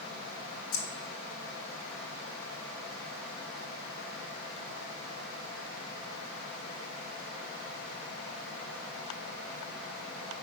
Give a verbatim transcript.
(no speech)